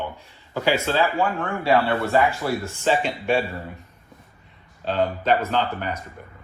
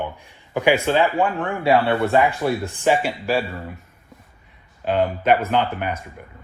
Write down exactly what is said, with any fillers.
Okay, so that one room down there was actually the second bedroom. Um, that was not the master bedroom.